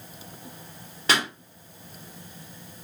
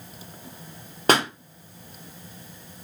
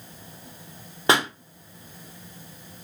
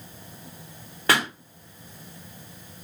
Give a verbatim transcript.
(no speech)